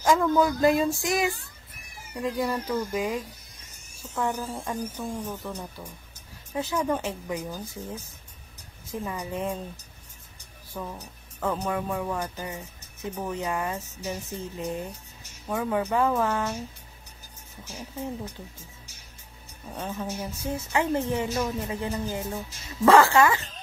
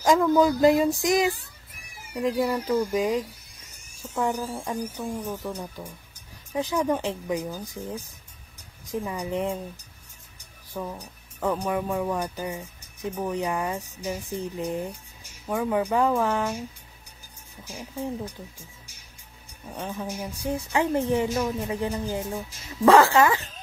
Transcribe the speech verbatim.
Ano, mold na yun, sis? Nilagyan ng tubig. So, parang, ano tong luto na to? Masyadong egg ba yun, sis? Sinalin. So, oh, more, more water. Sibuyas, then sili. More, more bawang. Okay, ano kayang luto to? Ang ahang yan, sis. Ay, may yelo. Nilagyan ng yelo. Baka?